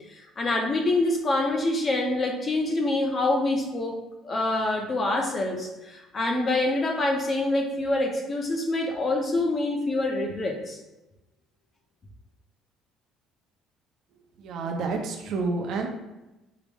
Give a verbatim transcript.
And admitting this conversation like changed me how we spoke uh, to ourselves. And by ended up, I'm saying like fewer excuses might also mean fewer regrets. Yeah, that's true. And